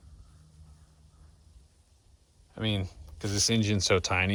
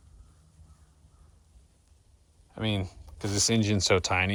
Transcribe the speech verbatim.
I mean, because this engine's so tiny.